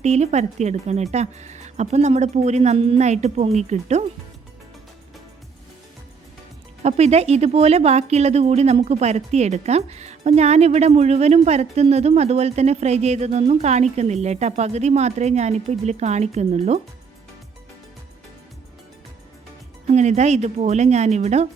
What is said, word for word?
കട്ടിയിൽ പരത്തിയെടുക്കണം കേട്ടോ. അപ്പം നമ്മുടെ പൂരി നന്നായിട്ട് പൊങ്ങി കിട്ടും. അപ്പോൾ ഇത് ഇതുപോലെ ബാക്കിയുള്ളത് കൂടി നമുക്ക് പരത്തിയെടുക്കാം. അപ്പോൾ ഞാനിവിടെ മുഴുവനും പരത്തുന്നതും അതുപോലെ തന്നെ ഫ്രൈ ചെയ്തതൊന്നും കാണിക്കുന്നില്ല കേട്ടോ. പകുതി മാത്രമേ ഞാനിപ്പോൾ ഇതിൽ കാണിക്കുന്നുള്ളൂ. അങ്ങനെ ഇതാ ഇതുപോലെ ഞാനിവിടെ